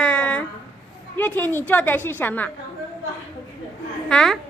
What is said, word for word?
月田，你做的是什么？啊？